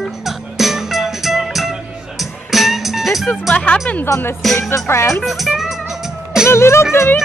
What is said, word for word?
This is what happens on the streets of France. And a little Timmy